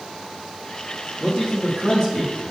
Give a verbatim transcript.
What do you think of Clem's speech?